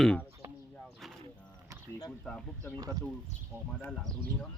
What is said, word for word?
ตรงมุมยาวสี่คูณสามปุ๊บจะมีประตูออกมาด้านหลังตรงนี้เนาะ